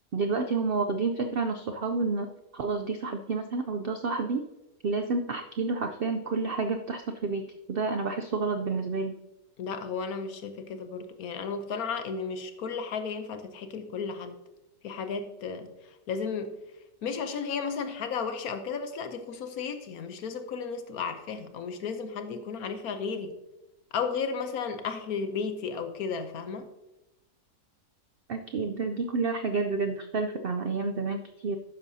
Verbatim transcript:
دلوقتي هما واخدين فكرة عن الصحاب ان خلاص دي صاحبتي مثلا او ده صاحبي، لازم احكي له حرفيا كل حاجة بتحصل في بيتي، وده انا بحسه غلط بالنسبة لي. لا، هو انا مش شايفه كده برضو. يعني انا مقتنعه ان مش كل حاجه ينفع تتحكي لكل حد. في حاجات آه، لازم، مش عشان هي مثلا حاجه وحشه او كده، بس لا، دي خصوصيتي، يعني مش لازم كل الناس تبقى عارفاها، او مش لازم حد يكون عارفها غيري، او غير مثلا اهل بيتي او كده، فاهمه؟ اكيد ده دي كلها حاجات بجد اختلفت عن ايام زمان كتير.